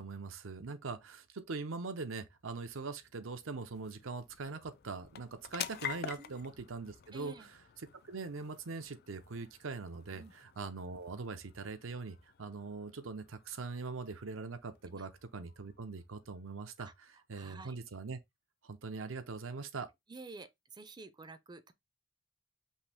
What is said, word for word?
思います。なんか、ちょっと今までね、あの、忙しくてどうしてもその時間を使えなかった、なんか使いたくないなって思っていたんですけど、ええ。せっかくね、年末年始っていうこういう機会なので、うん。あの、アドバイスいただいたように、あの、ちょっとね、たくさん今まで触れられなかった娯楽とかに飛び込んでいこうと思いました。ええ、本はい。日はね、ほんとにありがとうございました。いえいえ、ぜひ娯楽た